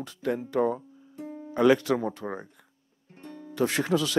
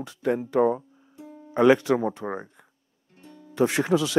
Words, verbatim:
tento elektromotorek. To všechno, co se